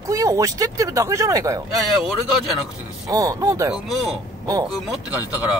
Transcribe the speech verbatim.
クイーンを押してってるだけじゃないかよ。いやいや、俺がじゃなくてですよ。うん、なんだよ。僕も、僕もって感じだから、